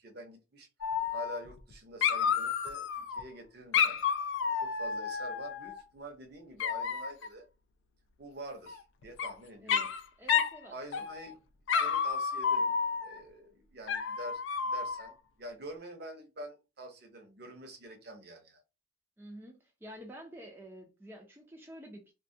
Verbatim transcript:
Türkiye'den gitmiş, hala yurt dışında sergilenip de Türkiye'ye getirilmeyen çok fazla eser var. Büyük ihtimal dediğin gibi Ayzun Ay'da da bu vardır diye tahmin ediyorum. Evet, evet, evet. Ayzun Ay'ı tavsiye ederim. Ee, yani der, dersen, yani görmeni ben ben tavsiye ederim. Görülmesi gereken bir yer yani. Hı hı. Yani ben de e, ya çünkü şöyle bir